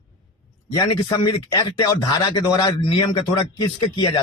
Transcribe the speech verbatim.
यानी कि संविधान एक्ट और धारा के द्वारा नियम के थोड़ा किसके किया जाता है।